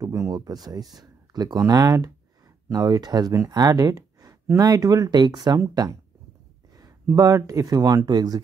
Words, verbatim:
to be more precise. Click on add. Now it has been added. Now it will take some time, but if you want to execute